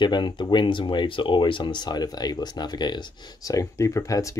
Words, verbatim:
given the winds and waves are always on the side of the ablest navigators. So be prepared to be